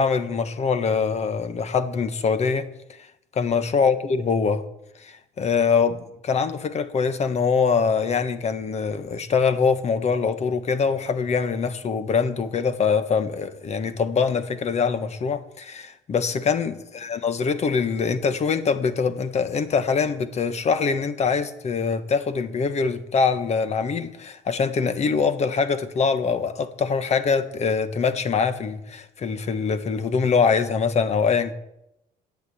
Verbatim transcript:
عامل مشروع ل- لحد من السعودية. كان مشروع عطور هو. آه، كان عنده فكرة كويسة ان هو يعني كان اشتغل هو في موضوع العطور وكده، وحابب يعمل لنفسه براند وكده. ف ف- يعني طبقنا الفكرة دي على مشروع. بس كان نظرته لل انت شوف، انت بت... انت انت حاليا بتشرح لي ان انت عايز ت- تاخد البيهيفيرز بتاع العميل عشان تنقي له افضل حاجه تطلع ت- له، او اكتر حاجه ت- تماتش معاه في ال... في ال... في ال... في الهدوم اللي هو عايزها مثلا، او ايا